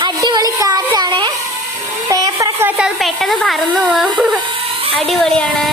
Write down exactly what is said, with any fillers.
അടിപൊളി കാറ്റാണേ. പേപ്പറൊക്കെ വെച്ച് അത് പെട്ടെന്ന് പറന്നു പോവാം. അടിപൊളിയാണ്.